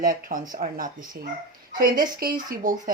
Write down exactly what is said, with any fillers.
electrons are not the same. So in this case, you both have